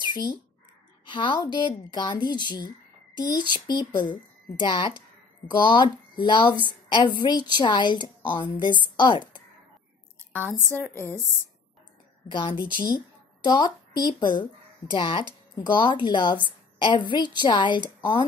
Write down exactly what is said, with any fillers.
three. How did Gandhiji teach people that God loves every child on this earth? Answer is, Gandhiji taught people that God loves every child on